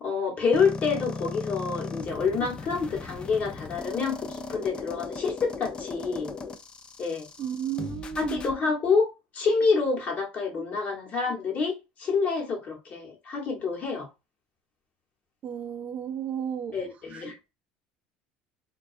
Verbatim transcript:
어 배울 때도 거기서 인제 얼만큼 그 단계가 다다르면 그 깊은 데 들어가서 실습같이 예 음. 하기도 하고 취미로 바닷가에 못 나가는 사람들이 실내에서 그렇게 하기도 해요. 오. 네네.